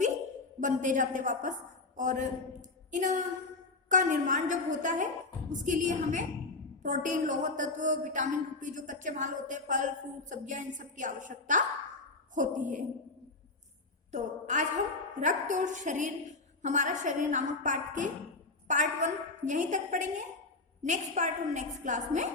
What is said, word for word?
भी बनते जाते वापस। और इन का निर्माण जब होता है उसके लिए हमें प्रोटीन, लौह तत्व, विटामिन रूपी जो कच्चे माल होते हैं, फल, फ्रूट, सब्जियां, इन सब की आवश्यकता होती है। तो आज हम रक्त और शरीर, हमारा शरीर नामक पाठ के पार्ट वन यहीं तक पढ़ेंगे। नेक्स्ट पार्ट हम नेक्स्ट क्लास में